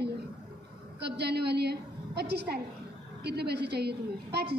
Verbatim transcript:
कब जाने वाली है? पच्चीस तारीख। कितने पैसे चाहिए तुम्हें? पाँच